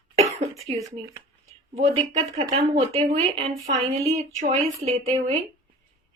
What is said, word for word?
excuse me, वो दिक्कत खत्म होते हुए एंड फाइनली एक चॉइस लेते हुए